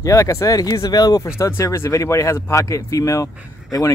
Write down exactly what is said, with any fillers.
yeah, like I said, he's available for stud service if anybody has a pocket female they want to